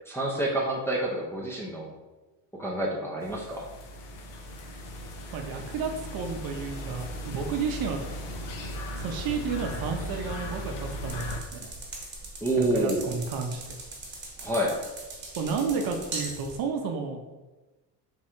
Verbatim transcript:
賛成か反対かとか、ご自身のお考えとかありますか？まあ、略奪婚というか、僕自身はその強いて言うのは賛成側に僕は立つと思いますね。略奪婚に関して。はい。なんでかっていうと、そもそも